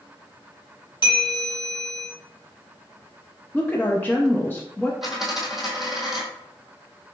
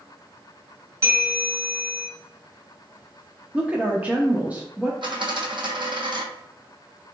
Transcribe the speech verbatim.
Look at our generals. What